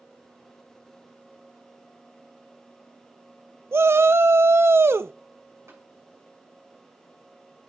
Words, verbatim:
Woo!